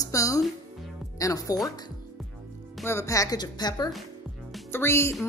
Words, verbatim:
spoon and a fork. We have a package of pepper, three